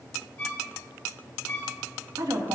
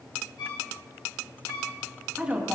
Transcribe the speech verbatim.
I don't